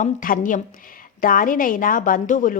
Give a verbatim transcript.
ధన్యం. దానినైనా బంధువులు